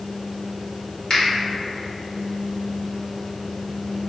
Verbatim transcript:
(no speech)